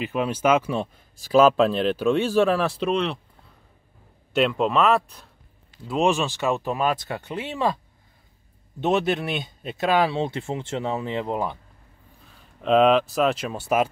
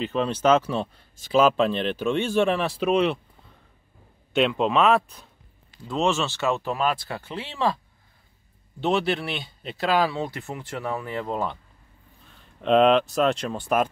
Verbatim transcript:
bih vam istaknuo sklapanje retrovizora na struju, tempomat, dvozonska automatska klima, dodirni ekran, multifunkcionalni je volan. E, sada ćemo startati.